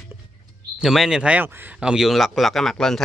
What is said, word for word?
Rồi mấy anh nhìn thấy không, ông Dượng lật lật cái mặt lên thấy